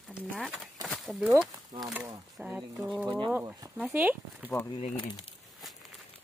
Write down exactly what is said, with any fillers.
Karena sebluk. Nah, satu. Masih? Coba kelilingin.